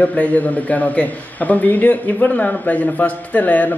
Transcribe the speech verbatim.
Play ചെയ്തുകൊണ്ടിരിക്കുകയാണ്. Okay, അപ്പം video ഇവിടെ നിന്നാണ് പ്ലേ ചെയ്യുന്നത്. ഫസ്റ്റത്തെ ലെയറിന്